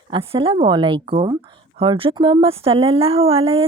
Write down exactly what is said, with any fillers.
আসসালামু আলাইকুম। হযরত মুহাম্মদ সাল্লাল্লাহু আলাইহি